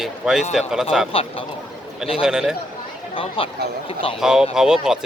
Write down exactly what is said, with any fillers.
ไว้เสียบโทรศัพท์ Power Pod ครับผมอันนี้คืออะไรเนี่ย Power Pod ครับสิบสอง Power Power Pod